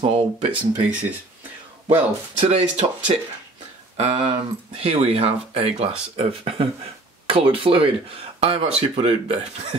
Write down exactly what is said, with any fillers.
small bits and pieces. Well, today's top tip. Um, here we have a glass of coloured fluid. I've actually put a